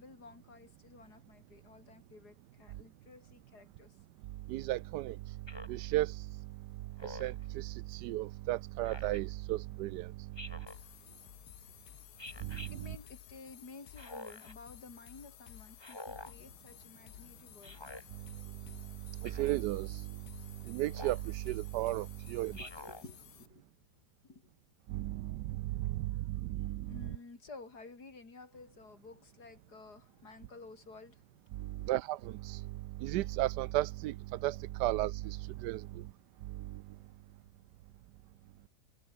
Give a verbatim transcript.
Willy Wonka is still one of my fa- all-time favorite ca- literacy characters. He's iconic. The sheer eccentricity of that character is just brilliant. It makes it, it makes you wonder about the mind of someone who could create such imaginative worlds. It really does. It makes you appreciate the power of pure imagination. Mm, so, have you read any of his uh, books like uh, My Uncle Oswald? I haven't. Is it as fantastic fantastical as his children's book?